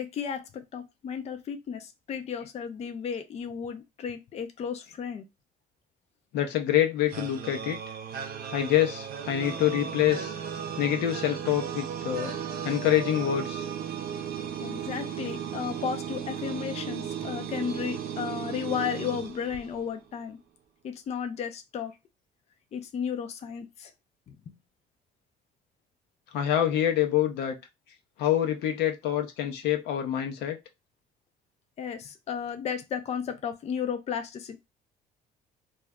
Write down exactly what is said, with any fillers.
A key aspect of mental fitness, treat yourself the way you would treat a close friend. That's a great way to look at it. I guess I need to replace negative self talk with uh, encouraging words. Exactly. Uh, positive affirmations uh, can re- uh, rewire your brain over time. It's not just talk, it's neuroscience. I have heard about that, how repeated thoughts can shape our mindset. Yes, uh, that's the concept of neuroplasticity.